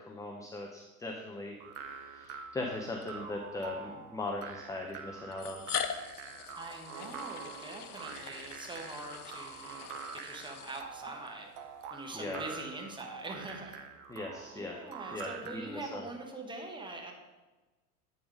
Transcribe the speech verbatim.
from home, so it's definitely definitely something that uh, m- modern society is missing out on. I know, definitely. It's so hard to, you know, get yourself outside when you're so Yeah. busy inside. Yes. Yeah. Yeah. Yeah. So, well, Being in you the have a sun. wonderful day. I,